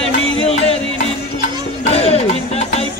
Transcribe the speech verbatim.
நீரில் ஏறி நின்று இந்த கைக்கு